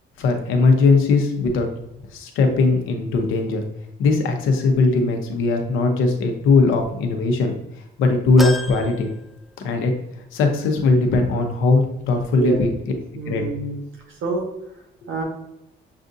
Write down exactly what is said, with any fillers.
for emergencies without stepping into danger. This accessibility makes V R not just a tool of innovation, but a tool of quality, and its success will depend on how thoughtfully we integrate. So, uh,